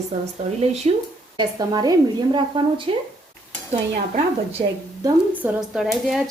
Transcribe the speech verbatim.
સરસ તળી લઈશું। ગેસ તમારે મીડિયમ રાખવાનો છે। તો અહીંયા આપણા ભજીયા એકદમ સરસ તળાઈ ગયા છે।